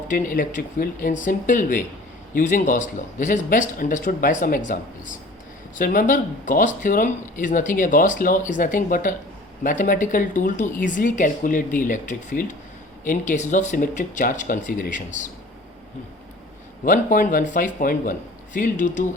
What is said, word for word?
obtain electric field in simple way using Gauss law. This is best understood by some examples. So remember, Gauss theorem is nothing, a Gauss law is nothing but a mathematical tool to easily calculate the electric field in cases of symmetric charge configurations. one point one five point one Field due to